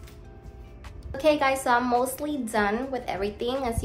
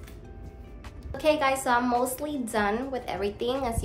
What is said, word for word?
Okay guys, so I'm mostly done with everything. As